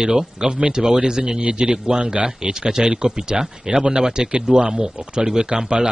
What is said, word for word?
Ero gavumenti ebaweereza ennyonyi y'eggye ly'eggwanga ekika kya helikopita era bonna bateekeddwamu okutwalibwa e Kampala